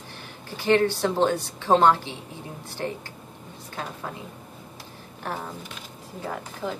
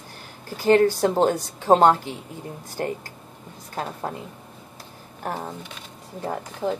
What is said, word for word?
Kakeru's symbol is Komaki, eating steak, which is kind of funny. Um, so we got the color